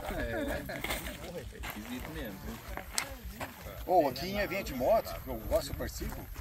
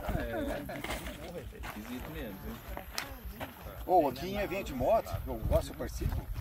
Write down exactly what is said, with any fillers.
Ô, oh, tinha vinha de moto, eu gosto, eu participo.